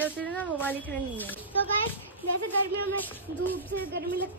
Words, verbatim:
तो ना वो वाली ठंड नहीं है। तो गाइस जैसे गर्मियों में धूप से गर्मी लगती